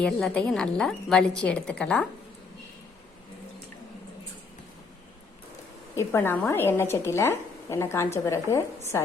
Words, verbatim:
எல்லாத்தையும் நல்லா வலிச்சு எடுத்துக்கலாம். இப்போ நாம் எண்ணெய் சட்டியில் எண்ணெய் காய்ச்ச பிறகு